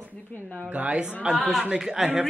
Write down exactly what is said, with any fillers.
Sleeping now. Guys, unfortunately, I have